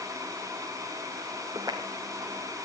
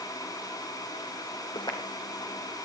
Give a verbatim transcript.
(no speech)